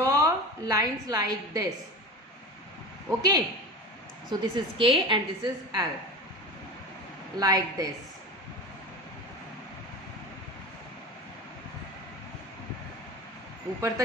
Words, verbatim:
Draw lines like this. Okay. So this is K and this is L. Like this. ऊपर तक